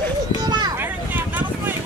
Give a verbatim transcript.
Get out.